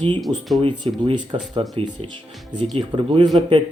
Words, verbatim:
У столиці близько ста тисяч, з яких приблизно п'ять